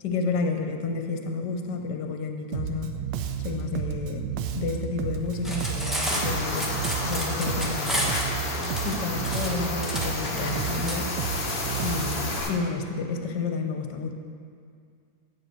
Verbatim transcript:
Sí que es verdad que el reggaetón de fiesta me gusta, pero luego yo en mi casa soy más de, de este tipo de música. Y este, este género también me gusta mucho.